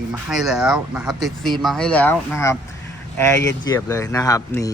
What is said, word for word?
มาให้แล้วนะครับติดซีนมาให้แล้วนะครับแอร์เย็นเจี๊ยบเลยนะครับนี่